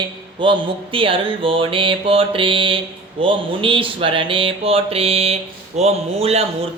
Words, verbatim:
ஓம் முக்தி அருள்வோனே போற்றி. ஓம் முனீஸ்வரனே போற்றி. ஓம் மூலமூர்த்தி